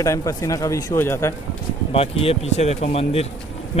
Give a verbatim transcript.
Time पसीना का भी इशू हो जाता है। बाकी ये पीछे देखो मंदिर